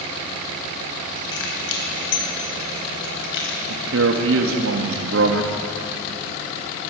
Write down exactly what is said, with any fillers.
There are few moments, brother.